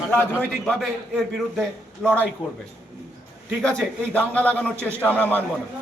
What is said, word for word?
রাজনৈতিকভাবে এর বিরুদ্ধে লড়াই করবে। ঠিক আছে, এই দাঙ্গা লাগানোর চেষ্টা আমরা মানব না।